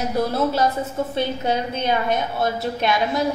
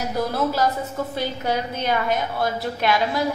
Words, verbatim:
दोनों ग्लासेस को फिल कर दिया है और जो कैरमल